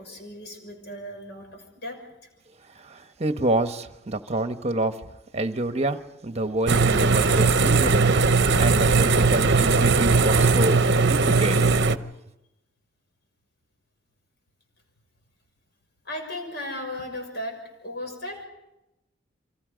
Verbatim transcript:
series with a lot of depth. It was the Chronicle of Eldoria. The world building was just incredible, and the political intrigue was so intricate. I think I have heard of that. Was that?